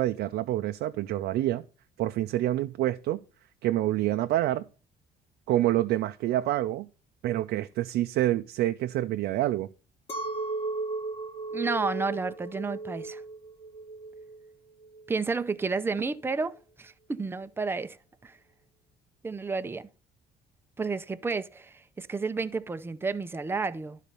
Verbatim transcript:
erradicar la pobreza, pues yo lo haría. Por fin sería un impuesto que me obligan a pagar, como los demás que ya pago, pero que este sí sé, sé que serviría de algo. No, no, la verdad, yo no voy para esa. Piensa lo que quieras de mí, pero no voy para esa. Yo no lo haría. Porque es que, pues, es que es el veinte por ciento de mi salario.